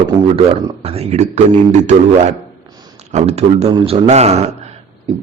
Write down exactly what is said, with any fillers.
கும்பிட்டு வரணும். அதை இடுக்க நீண்டு தொழுவார். அப்படி தொழுதோம்னு சொன்னா